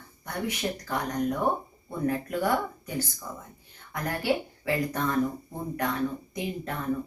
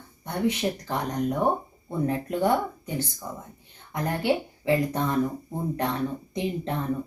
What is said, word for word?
భవిష్యత్ కాలంలో ఉన్నట్లుగా తెలుసుకోవాలి. అలాగే వెళ్తాను, ఉంటాను, తింటాను,